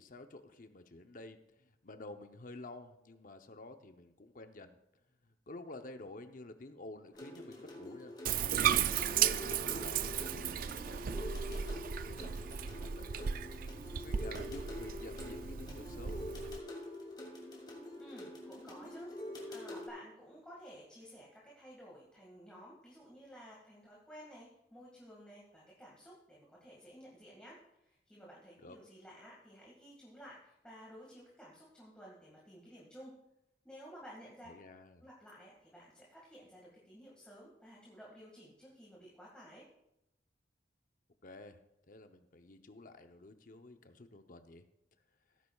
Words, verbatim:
xáo trộn khi mà chuyển đến đây. Ban đầu mình hơi lo nhưng mà sau đó thì mình cũng quen dần. Có lúc là thay đổi như là tiếng ồn lại khiến cho mình mất ngủ nha. Ừ, cũng có chứ. À, bạn cũng có thể chia sẻ các cái thay đổi thành nhóm, ví dụ như là thành thói quen này, môi trường này và cái cảm xúc để mà có thể dễ nhận diện nhé. Khi mà bạn thấy cái điều Được. gì lạ thì hãy ghi chú lại và đối chiếu cái cảm xúc trong tuần để mà tìm cái điểm chung. Nếu mà bạn nhận ra Hay cái nha. lặp lại á, thì bạn sẽ phát hiện ra được cái tín hiệu sớm và chủ động điều chỉnh trước khi mà bị quá tải ấy. Ok, thế là mình phải ghi chú lại rồi đối chiếu với cảm xúc trong tuần nhỉ.